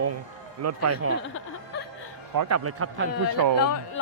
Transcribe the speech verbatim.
งรถไฟเหาะขอกลับเลยครับท่านผู้ชม